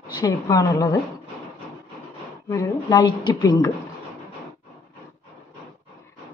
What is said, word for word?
ഷേപ്പാണുള്ളത്. ഒരു light pink.